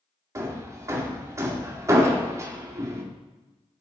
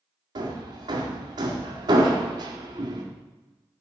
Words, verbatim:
(no speech)